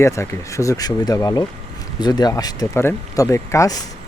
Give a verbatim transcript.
দিয়ে থাকে, সুযোগ সুবিধা ভালো, যদি আসতে পারেন। তবে কাজ